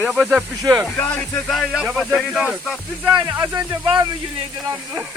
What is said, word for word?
Yapacak bir şey yok. Bir daha geçen sen yapma. Yapacak bir şey yok. Bir saniye az önce var mı gülüyordu lan bu?